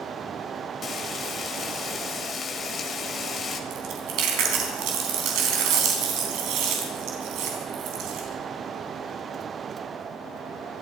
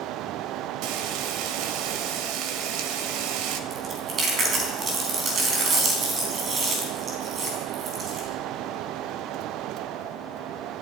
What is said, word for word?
(no speech)